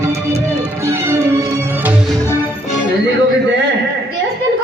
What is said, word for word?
ಎಲ್ಲಿಗೆ ಹೋಗಿದ್ದೆ?